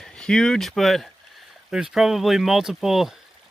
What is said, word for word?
huge, but there's probably multiple